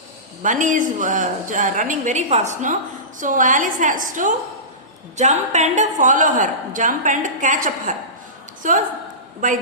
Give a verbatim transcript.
Bunny is uh, running very fast, no? So Alice has to jump and follow her, jump and catch up her. So by